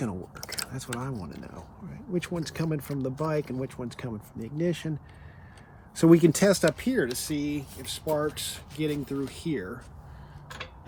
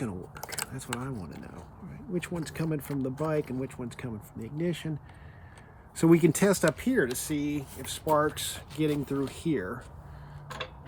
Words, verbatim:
going to work? That's what I want to know. Right? Which one's coming from the bike and which one's coming from the ignition. So we can test up here to see if spark's getting through here.